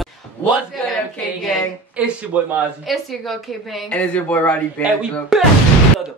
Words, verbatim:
What's good, M K gang? It's your boy Mozzie. It's your girl K Bang. And it's your boy Roddy Bang. And we back with another